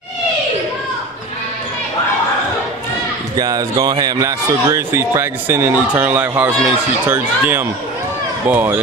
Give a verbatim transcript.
These guys going ham. Knoxville Grizzlies practicing in Eternal Life Harvest Ministry Church gym. Boy.